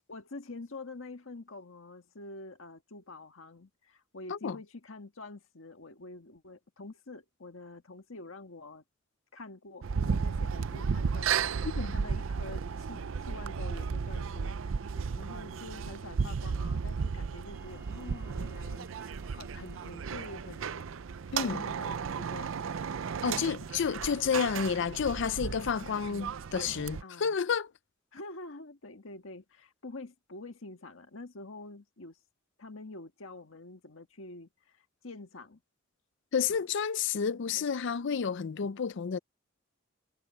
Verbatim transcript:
我之前做的那一份工哦，是呃珠宝行，我有机会哦，去看钻石。我我我同事，我的同事有让我看过，看那个小孩子看钻石，他的一颗七七万多元的钻石，啊、是闪闪发光啊，但是感觉就没有那么很很珍贵，很嗯，哦，就就就这样而已啦，就它是一个发光的石。啊。对对对，不会不会欣赏了。那时候有他们有教我们怎么去鉴赏可是啊，钻石不是它会有很多不同的